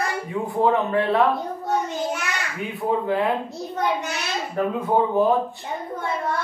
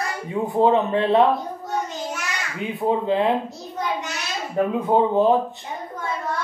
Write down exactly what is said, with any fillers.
U for umbrella. U for umbrella. V for van. V for van. W for watch. W for watch.